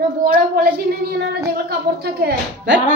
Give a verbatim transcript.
বড় পলিথিনে নিয়ে না যেগুলো কাপড় থাকে